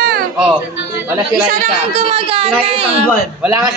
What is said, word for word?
Oh, wala sila isa. Isa naman gumagana. Wala nga